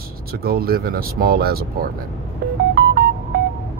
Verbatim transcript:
to go live in a small ass apartment.